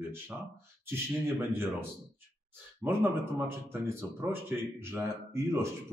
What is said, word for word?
powietrza, ciśnienie będzie rosnąć. Można wytłumaczyć to nieco prościej, że ilość